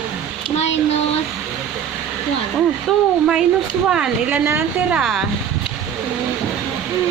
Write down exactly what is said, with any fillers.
Minus one. Oh, two. Minus one. Ilan na natira?